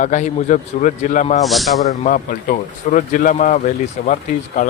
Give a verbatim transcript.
આગાહી મુજબ સુરત જિલ્લામાં વાતાવરણમાં પલટો. સુરત જિલ્લામાં વહેલી સવારથી જ કાળા